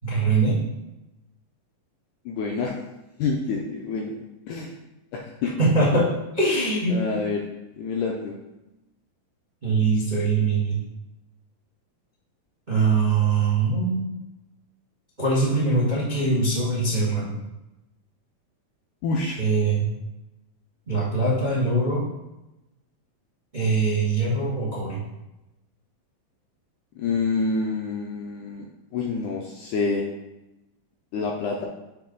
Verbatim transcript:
René. Bueno, qué bueno. A ver, dímela tú. Listo, dime. Ah, ¿cuál es el primer metal que usó el ser humano? Ush. Eh, ¿la plata, el oro, eh, hierro o cobre? Mm, uy, no sé. ¿La plata?